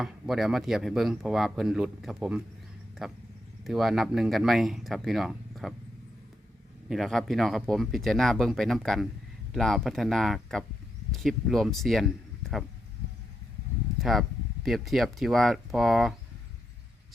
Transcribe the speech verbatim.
บ่ได้เอามาเทียบให้เบิ่งเพราะว่าเพิ่นหลุดครับผมครับถือว่านับหนึ่งกันไหมครับพี่น้องครับนี่แหละครับพี่น้องครับผมพิจารณาเบิ่งไปน้ำกันลาวพัฒนากับคลิปรวมเซียนครับถ้าเปรียบเทียบที่ว่าพอ